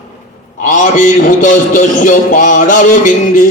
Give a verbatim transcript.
আবির্ভূতস্তস্য পাদারবিন্দে